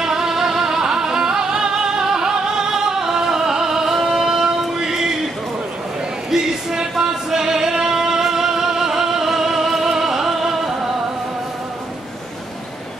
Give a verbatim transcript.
Y se pasea